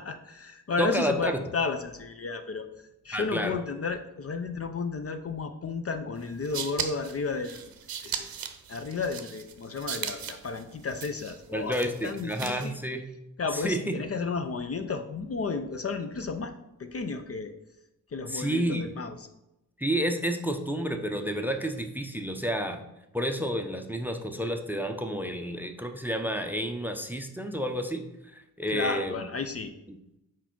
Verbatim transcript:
Bueno, eso se puede ajustar la sensibilidad, pero yo ah, no claro. puedo entender, realmente no puedo entender cómo apuntan con el dedo gordo arriba del, arriba del, ¿cómo se llama? De las, las palanquitas esas. El joystick, ajá, sí. Claro, porque sí. tenés que hacer unos movimientos muy, son incluso más pequeños que, que los movimientos sí. del mouse. Sí, es, es costumbre, pero de verdad que es difícil, o sea, por eso en las mismas consolas te dan como el, creo que se llama Aim Assistance o algo así. Claro, eh, bueno, ahí sí.